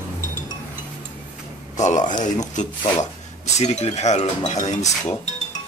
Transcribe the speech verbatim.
طلع، هاي نقطة طلع، بصير يقلب حاله لما حدا يمسكه